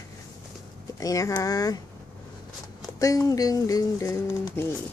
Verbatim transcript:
นี่นะคะตึงดึงดึงดึงนี่